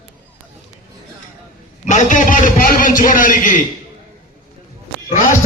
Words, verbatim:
మనతో పాటు పాలు పంచుకోవడానికి రాష్ట్ర